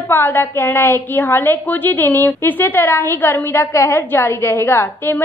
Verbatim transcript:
ਪਾਲ ਦਾ ਕਹਿਣਾ ਹੈ ਕਿ ਹਾਲੇ ਕੁਝ ਦਿਨ ਇਸੇ ਤਰ੍ਹਾਂ ਹੀ ਗਰਮੀ ਦਾ ਕਹਿਰ ਜਾਰੀ ਰਹੇਗਾ ਤੇ